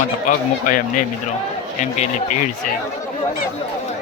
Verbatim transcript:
પગ મુકાય એમ નહીં મિત્રો, કેમ કે એટલી ભીડ છે.